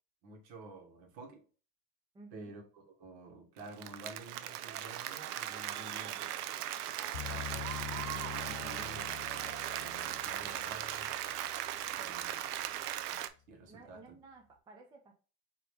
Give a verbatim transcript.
mucho enfoque, Ujú. pero claro, como igual le dije a su pareja, trabajar y el No, resultado no es está nada fa parece fa